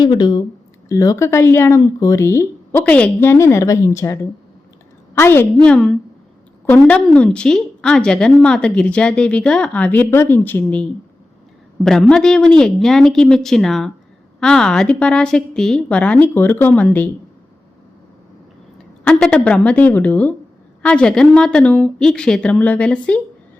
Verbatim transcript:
దేవుడు లోక కళ్యాణం కోరి ఒక యజ్ఞాన్ని నిర్వహించాడు. ఆ యజ్ఞం కుండం నుంచి ఆ జగన్మాత గిరిజాదేవిగా ఆవిర్భవించింది. బ్రహ్మదేవుని యజ్ఞానికి మెచ్చిన ఆ ఆదిపరాశక్తి వరాన్ని కోరుకోమంది. అంతటా బ్రహ్మదేవుడు ఆ జగన్మాతను ఈ క్షేత్రంలో వెలసి